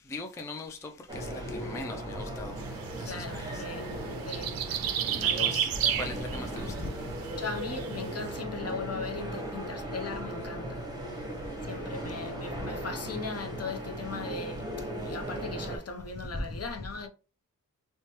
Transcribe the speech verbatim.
Digo que no me gustó porque es la que menos me ha gustado. Entonces, ¿cuál es la que más te gusta? Yo a mí me encanta, siempre la vuelvo a ver, Interstellar me encanta. Siempre me, me, me fascina todo este tema de, y aparte que ya lo estamos viendo en la realidad, ¿no?